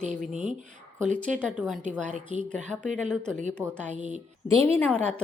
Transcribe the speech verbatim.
దేవిని కొలిచేటటువంటి వారికి గ్రహపీడలు తొలగిపోతాయి. దేవి నవరాత్రులు